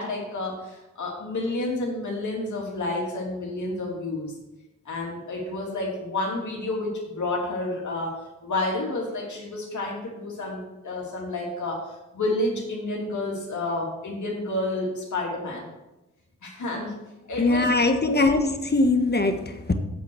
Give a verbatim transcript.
like uh, uh, millions and millions of likes and millions of views. And it was like one video which brought her uh, viral was like she was trying to do some uh, some like uh, village Indian girls uh, Indian girl Spider Man, and it Yeah, was I think I've seen that.